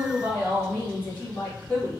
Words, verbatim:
by all means, if you like Cooey,